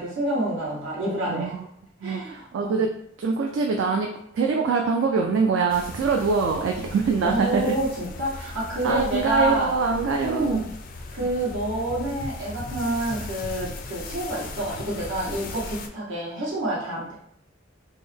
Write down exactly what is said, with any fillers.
수면건강, 아, 이불 안에. 아 근데 좀 꿀팁이다. 아니 데리고 갈 방법이 없는 거야. 들어 누워 애기가 맨날. 오 진짜? 아 그래 아, 내가 가요, 안 가요. 그 너네 애 같은 그, 그 친구가 있어가지고 내가 이거 비슷하게 해준 거야 걔한테.